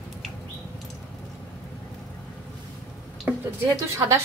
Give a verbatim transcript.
তো যেহেতু সাদা